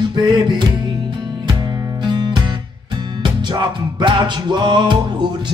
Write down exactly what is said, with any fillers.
Baby, talking about you all over town.